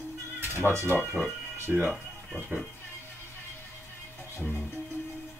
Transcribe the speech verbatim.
I'm about to like cook. See that? About to cook some